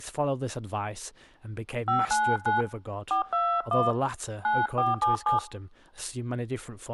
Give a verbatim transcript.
followed this advice and became master of the river god, although the latter, according to his custom, assumed many different forms.